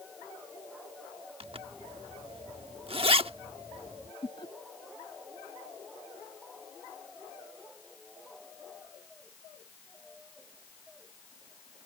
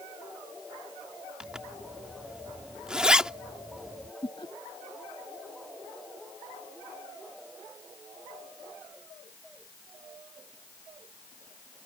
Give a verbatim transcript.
(no speech)